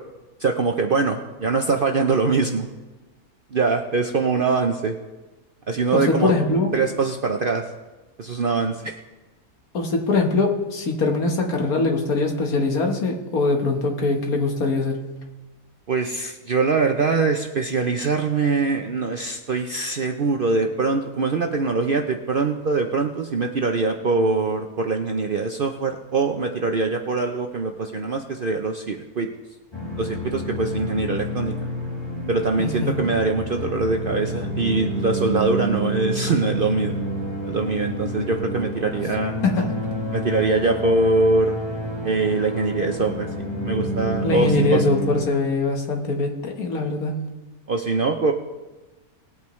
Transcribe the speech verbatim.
O sea, como que, bueno, ya no está fallando lo mismo. Ya, es como un avance. Así uno de Usted, por como ejemplo, tres pasos para atrás. Eso es un avance. a usted, por ejemplo, si termina esta carrera, ¿le gustaría especializarse o de pronto qué, qué le gustaría hacer? Pues yo la verdad, especializarme, no estoy seguro. De pronto, como es una tecnología, de pronto, de pronto sí me tiraría por, por la ingeniería de software o me tiraría ya por algo que me apasiona más, que sería los circuitos. Los circuitos que pues ingeniería electrónica. Pero también siento que me daría muchos dolores de cabeza y la soldadura no es, no es lo mío, no es lo mío. Entonces yo creo que me tiraría, me tiraría ya por eh, la ingeniería de software, sí. Me gusta, La o, si- ingeniería de o, software se ve bastante vente, la verdad. o si no, po-